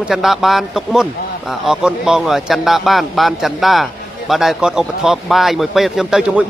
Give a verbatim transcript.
chân đa ban tục môn ở con bong chân đa ban ban chân đa và đây con ốp thọp bài mười phê nhâm tây cho mũi